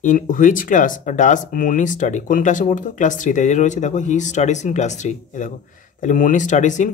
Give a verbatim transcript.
In which class does মুনি study, কোন ক্লাসে পড়তো? ক্লাস থ্রিতে যে রয়েছে দেখো, he studies in class three. এ দেখো তাহলে মুনি স্টাডিজ ইন